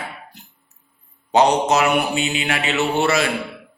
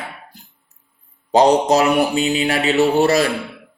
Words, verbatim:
Fauqal mukminina di luhureun